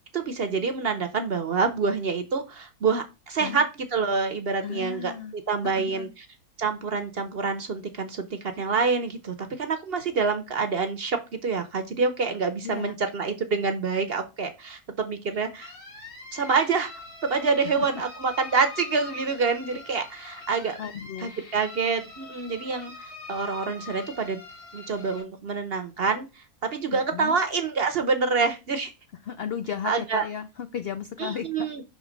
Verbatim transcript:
Itu bisa jadi menandakan bahwa buahnya itu buah sehat Mhm. gitu loh ibaratnya, nggak Ah, heeh ditambahin heeh. campuran-campuran, suntikan-suntikan yang lain gitu. Tapi kan aku masih dalam keadaan syok gitu ya, Kak, jadi aku kayak nggak bisa Iya. mencerna itu dengan baik, aku kayak tetep mikirnya, "Sama aja, tetep aja ada hewan, aku makan cacing," aku gitu kan. Jadi kayak agak Waduh. kaget-kaget mhm, jadi yang, eee, orang-orang di sana itu pada mencoba untuk menenangkan, tapi juga Mhm. ngetawain, Kak, sebenernya. Jadi Aduh jahat ya, agak Kak, ya, kejam sekali, Kak. mhm.